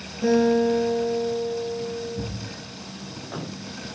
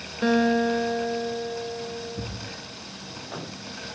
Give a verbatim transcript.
(no speech)